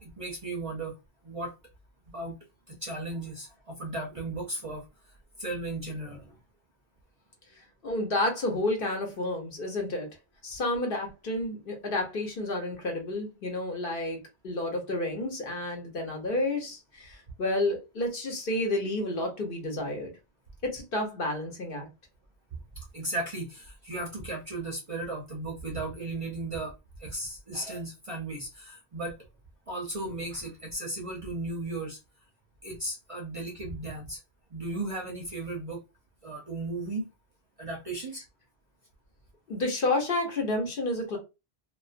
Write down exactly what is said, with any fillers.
It makes me wonder what about the challenges of adapting books for film in general. Oh, that's a whole can of worms, isn't it? Some adaptation adaptations are incredible, you know, like Lord of the Rings, and then others, well, let's just say they leave a lot to be desired. It's a tough balancing act. Exactly, you have to capture the spirit of the book without alienating the existing fan base, but also makes it accessible to new viewers. It's a delicate dance. Do you have any favorite book uh, to movie adaptations? The Shawshank Redemption is a cl-